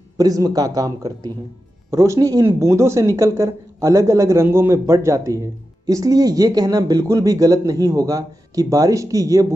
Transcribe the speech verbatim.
Prism का काम करती हैं। रोशनी इन बूंदों से निकलकर अलग अलग रंगों में बट जाती है, इसलिए ये कहना बिल्कुल भी गलत नहीं होगा कि बारिश की ये